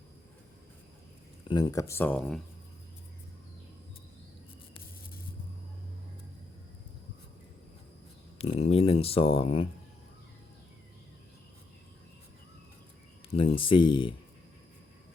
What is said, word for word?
หนึ่งกับสองหนึ่งมีหนึ่งสองหนึ่งสี่